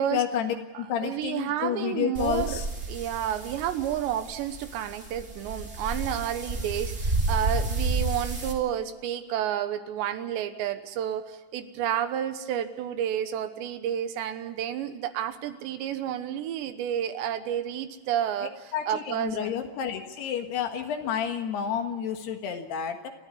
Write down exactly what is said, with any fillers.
we are Because connect, we connecting through having video more, calls. yeah, we have more options to connect it. No, on early days, uh, we want to speak uh, with one letter, so it travels uh, two days or three days, and then the, after three days only they uh, they reach the uh, Exactly, Tanvira, person. you're correct. See, uh, even my mom used to tell that.